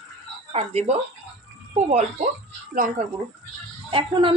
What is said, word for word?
আর দেব খুব অল্প লঙ্কা গুঁড়ো। এখন আমি